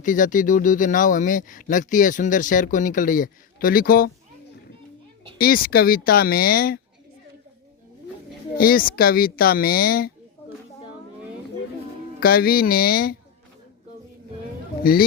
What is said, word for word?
जाती जाती दूर दूर नाव हमें लगती है सुंदर शहर को निकल रही है। तो लिखो, इस कविता में इस कविता में कवि ने